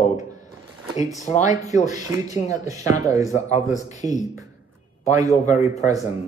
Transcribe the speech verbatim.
It's like you're shooting at the shadows that others keep by your very presence.